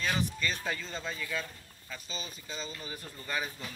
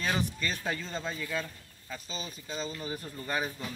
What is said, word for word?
Compañeros, que esta ayuda va a llegar a todos y cada uno de esos lugares donde